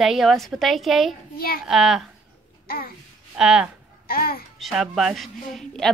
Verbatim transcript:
बताइए, आवाज़ पता है क्या है? आ आ आ शाबाश।